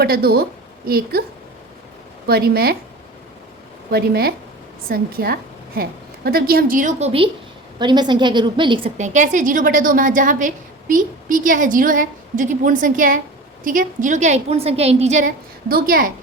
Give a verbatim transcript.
बटा दो एक परिमेय परिमेय संख्या है। मतलब कि हम जीरो को भी परिमेय संख्या के रूप में लिख सकते हैं। कैसे? जीरो बटा दो में जहाँ पे पी पी क्या है? जीरो है, जो कि पूर्ण संख्या है। ठीक है, जीरो क्या है? पूर्ण संख्या, इंटीजर है। दो क्या है?